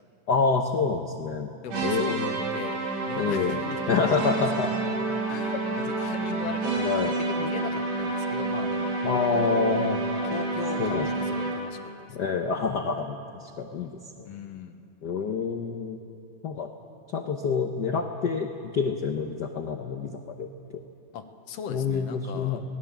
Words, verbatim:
ああ、そうなんですね。で、ほんとそうなので、ええ。ええ。ちょっとタイミング悪かったんで、結局見れなかったんですけど、まあ、でも、ああ、東京を感じてすごい楽しかったですね。ええ、ああ、確かにいいですね。うーん。うーん。なんか、ちゃんとそう狙っていけるんですよね、乃木坂なら乃木坂でって。あ、そうですね、そういうなんか募集なの